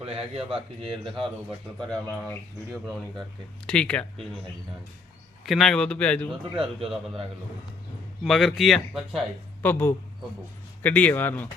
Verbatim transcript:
ਕੋਲੇ ਹੈਗੀ ਆ। ਬਾਕੀ ਜੇਰ ਦਿਖਾ ਦਿਓ, ਬਟਨ ਭਰਿਆ ਮੈਂ ਵੀਡੀਓ ਬਣਾਉਣੀ ਕਰਕੇ। ਠੀਕ ਹੈ, ਕੀ ਨਹੀਂ ਹੈਗੀ। ਹਾਂਜੀ, ਕਿੰਨਾ ਕੁ ਦੁੱਧ ਪਿਆ ਜੂ? ਦੁੱਧ ਪਿਆ ਦੂ ਚੌਦਾਂ ਪੰਦਰਾਂ ਕਿਲੋ। ਮਗਰ ਕੀ ਆ? ਬੱਚਾ ਹੈ, ਭੱਬੂ। ਭੱਬੂ ਕੱਢੀਏ ਬਾਹਰ ਨੂੰ।